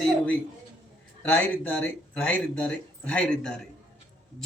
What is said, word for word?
ಇರುವೆ ರಾಯರಿದ್ದಾರೆ ರಾಯರಿದ್ದಾರೆ ರಾಯರಿದ್ದಾರೆ